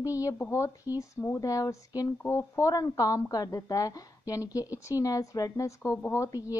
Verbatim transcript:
भी ये बहुत ही स्मूथ है और स्किन को फ़ौरन काम कर देता है, यानी कि इचीनेस, रेडनेस को बहुत ये